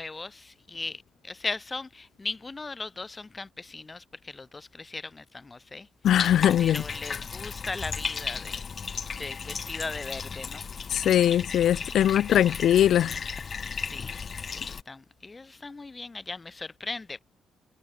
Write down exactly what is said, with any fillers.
nuevos y, o sea, son, ninguno de los dos son campesinos porque los dos crecieron en San José, pero les gusta la vida de, de vestida de verde, ¿no? Sí, sí, es, es más tranquila. Sí, ellos están, ellos están muy bien allá, me sorprende.